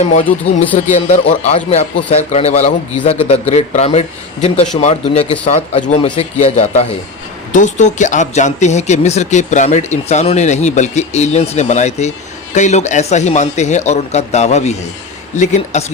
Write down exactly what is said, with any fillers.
मौजूद हूँ मिस्र के अंदर और आज मैं आपको सैर कराने वाला हूँ गीज़ा के द ग्रेट पिरामिड, जिनका शुमार दुनिया के सात अजूबों में से किया जाता है। दोस्तों, क्या आप जानते हैं कि मिस्र के पिरामिड इंसानों ने नहीं बल्कि एलियंस ने बनाए थे। कई लोग ऐसा ही मानते हैं और उनका दावा भी है, लेकिन असली